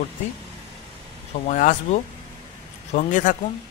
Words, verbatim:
পরবর্তী সময় আসবো, সঙ্গে থাকুন।